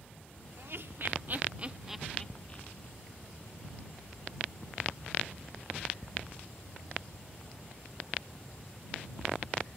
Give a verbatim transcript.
(no speech)